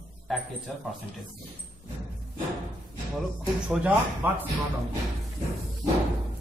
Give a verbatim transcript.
Packager percentage হলো খুব সোজা বাট স্মার্ট অঙ্ক।